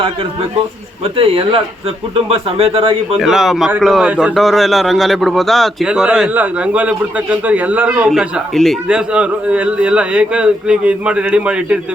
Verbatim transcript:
ಸಹಕರಿಸಬೇಕು. ಮತ್ತೆ ಎಲ್ಲ ಕುಟುಂಬ ಸಮೇತರಾಗಿ ಬಂದು ಎಲ್ಲ ಮಕ್ಕಳು ದೊಡ್ಡವರು ಎಲ್ಲ ರಂಗೋಲಿ ಬಿಡ್ಬೋದಾ? ಚಿಕ್ಕವರು ಎಲ್ಲ ರಂಗೋಲಿ ಬಿಡ್ತಕ್ಕಂಥ ಎಲ್ಲರಿಗೂ ಅವಕಾಶ ಇಲ್ಲಿ ಎಲ್ಲ ಏಕ ಇದ್ ಮಾಡಿ ರೆಡಿ ಮಾಡಿ ಇಟ್ಟಿರ್ತೀವಿ.